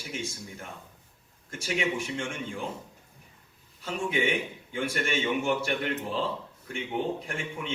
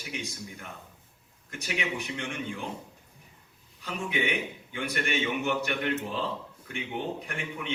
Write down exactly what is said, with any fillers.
책에 있습니다. 그 책에 보시면은요, 한국의 연세대 연구학자들과 그리고 캘리포니아